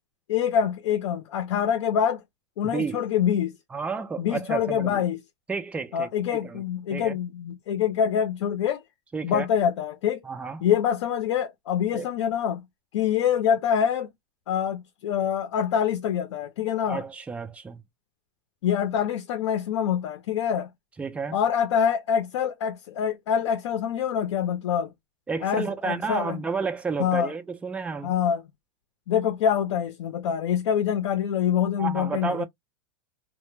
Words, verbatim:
एक अंक एक अंक अठारह के बाद उन्नीस छोड़ के बीस, हाँ तो बीस अच्छा छोड़ के बाईस, ठीक ठीक ठीक, एक एक एक एक एक एक का गैप छोड़ के बढ़ता जाता है। ठीक, ये बात समझ गए। अब ये समझो ना कि ये जाता है अड़तालीस तक जाता है, ठीक है ना। अच्छा अच्छा, ये अड़तालीस तक मैक्सिमम होता है, ठीक है ठीक है। और आता है एक्सेल एक्स एल एक्सेल, समझे हो ना क्या मतलब? एक्सेल होता है ना और डबल एक्सेल होता है, ये तो सुने हैं हम। हाँ देखो क्या होता है इसमें, बता रहे, इसका भी जानकारी लो, ये बहुत इम्पोर्टेंट है।